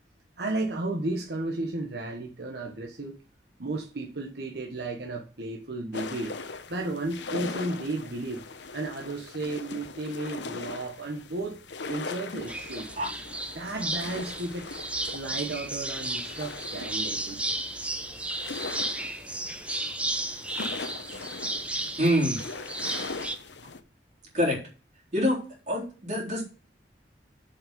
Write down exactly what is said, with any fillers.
I like how these conversations rarely turn aggressive. Most people treat it like an, a playful debate where one person they believe and others say they may laugh and both enjoy the exchange. That balance keeps it light-hearted and instead of scary, I think. Hmm, correct. You know, on the, the